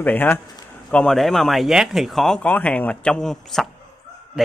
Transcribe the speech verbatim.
quý vị ha. Còn mà để mà mài giác thì khó có hàng mà trong sạch